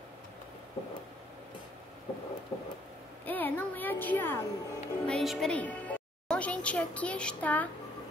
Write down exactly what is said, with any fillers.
É, não é adiá-lo. Mas espera aí. Bom, gente, aqui está